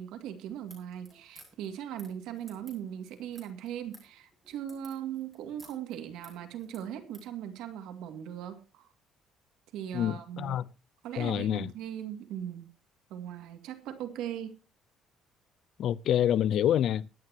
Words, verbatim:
có thể kiếm ở ngoài thì chắc là mình sang bên đó mình mình sẽ đi làm thêm, chứ cũng không thể nào mà trông chờ hết một trăm phần trăm vào học bổng được. Thì Ừ. ờ, À, có lẽ là rồi đi làm nè. thêm ừ, ở ngoài chắc vẫn ok. Ok rồi mình hiểu rồi nè.